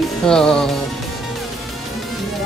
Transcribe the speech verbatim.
Uh,